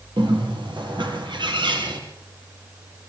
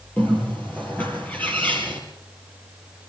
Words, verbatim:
(no speech)